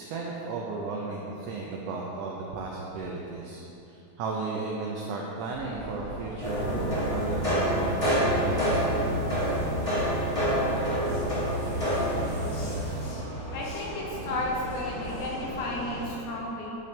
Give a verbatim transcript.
It's kind of overwhelming to think about all the possibilities. How do you even start planning for a future you never lived I think it starts with identifying a strong